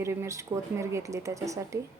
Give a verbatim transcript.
हिरवी मिरची कोथिंबीर घेतली त्याच्यासाठी.